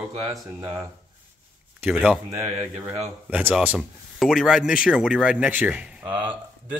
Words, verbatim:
class and uh, give it hell. From there, yeah, give her hell. That's awesome. So what are you riding this year and what are you riding next year? Uh, this